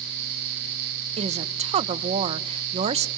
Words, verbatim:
It is a tug of war. Yours?